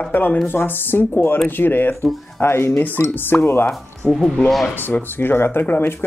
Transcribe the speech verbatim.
pelo menos umas cinco horas direto aí nesse celular, o Roblox. Você vai conseguir jogar tranquilamente, porque